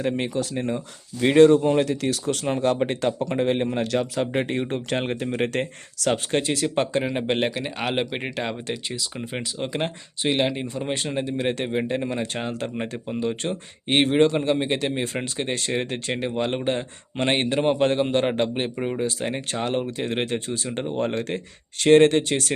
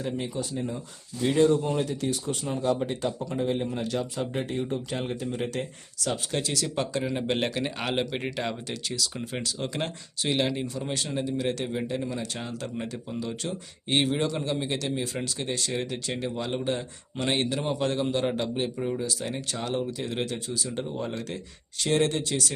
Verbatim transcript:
సరే మీకోసం నేను వీడియో రూపంలో అయితే తీసుకొస్తున్నాను కాబట్టి తప్పకుండా వెళ్ళి మన జాబ్స్ అప్డేట్ యూట్యూబ్ ఛానల్కి అయితే మీరైతే సబ్స్క్రైబ్ చేసి పక్కన ఉన్న బెల్ ఐకాన్ని ఆల్లో పెట్టి ట్యాప్ అయితే చేసుకోండి ఫ్రెండ్స్, ఓకేనా. సో ఇలాంటి ఇన్ఫర్మేషన్ అనేది మీరైతే వెంటనే మన ఛానల్ తరపున అయితే పొందవచ్చు. ఈ వీడియో కనుక మీకైతే మీ ఫ్రెండ్స్కి అయితే షేర్ అయితే చేయండి. వాళ్ళు కూడా మన ఇంద్రమ పథకం ద్వారా డబ్బులు ఎప్పుడు ఎప్పుడు వస్తాయని చాలా వరకు ఎదురైతే చూసి ఉంటారు, వాళ్ళకైతే షేర్ అయితే చేసి